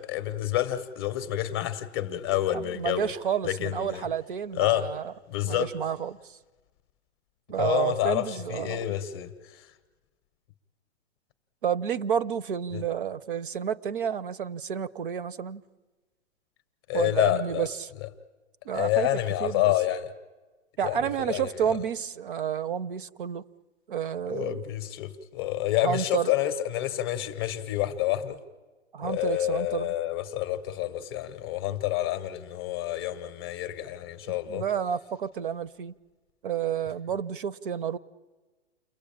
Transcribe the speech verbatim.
بالنسبة لها في ذا اوفيس ما جاش معاها سكة من الأول من ما جاش الجو، خالص من اول لكن حلقتين، اه ما ما جاش معايا بالظبط. خالص. اه ما تعرفش فريندز. فيه ايه بس. طب ليك برضو في ال- في السينمات التانية، مثلا السينما الكورية مثلا، آه ولا لا انمي لا بس؟ لا. لا آه فايتك انمي اه كتير آه، بس. يعني يعني يعني انمي، في انا شفت الانمي ون اه. بيس، آه ون بيس كله. آه ون بيس شفت آه. يعني مش شفت، هانتر انا لسه انا لسه ماشي ماشي فيه واحدة واحدة. هانتر اكس هانتر. آه بس قربت اخلص يعني، وهنطر على امل ان هو يوما ما يرجع يعني ان شاء الله. ده انا فقدت الامل فيه. آه برضو شفت ناروتو.